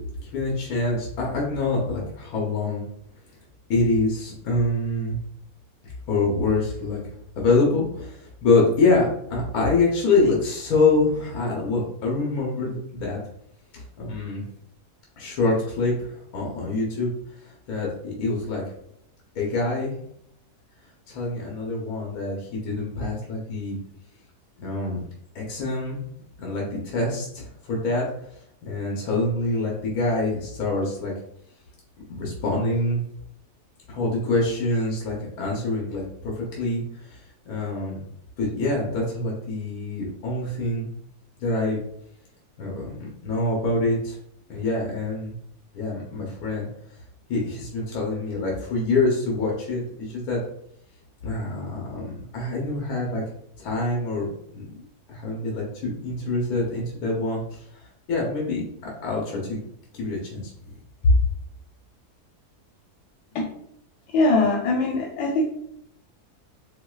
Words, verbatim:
Give it a chance. I, I don't know like how long it is um or where's like available, but yeah, I, I actually like so I well, I remember that um short clip on, on YouTube that it it was like a guy telling another one that he didn't pass like the um, exam and like the test for that, and suddenly like the guy starts like responding all the questions, like answering like perfectly. Um, but yeah, that's like the only thing that I um, know about it. And yeah, and yeah, my friend, he, he's been telling me like for years to watch it. It's just that um, I never had like time or haven't been like too interested into that one. Yeah, maybe I- I'll try to give it a chance. Yeah, I mean, I think